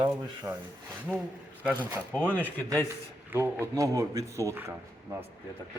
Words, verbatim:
залишається. Ну, скажімо так, полунички десь до одного відсотка. У нас, я так